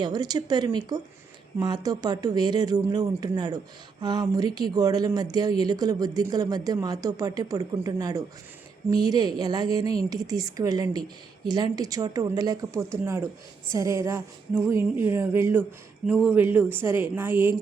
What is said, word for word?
ఎవరు చెప్పారు మీకు? మాతో పాటు వేరే రూమ్లో ఉంటున్నాడు. ఆ మురికి గోడల మధ్య, ఎలుకల బొద్దింకల మధ్య మాతో పాటే పడుకుంటున్నాడు. మీరే ఎలాగైనా ఇంటికి తీసుకువెళ్ళండి. ఇలాంటి చోట ఉండలేకపోతున్నాడు. సరేరా, నువ్వు వెళ్ళు నువ్వు వెళ్ళు సరే, నా ఏం